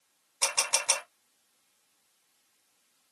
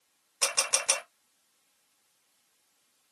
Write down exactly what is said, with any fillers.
(no speech)